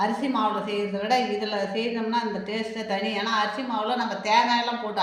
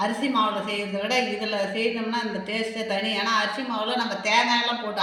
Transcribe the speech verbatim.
அரிசி மாவில் செய்கிறத விட இதில் செய்தோம்னா இந்த டேஸ்ட்டே தனி. ஏன்னா அரிசி மாவில் நம்ம தேங்காயெல்லாம் போட்டு